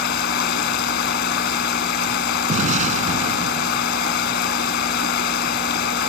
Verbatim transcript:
(no speech)